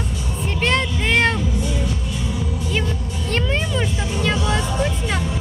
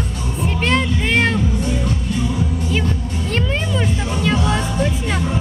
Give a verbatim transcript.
себя, да, и, и мыму, чтобы не было скучно.